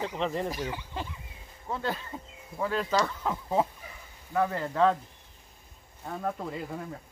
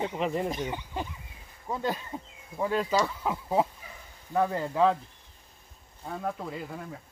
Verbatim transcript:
que eu tô fazendo esse... quando, eu, quando eles estavam, na verdade, é a natureza, né, meu?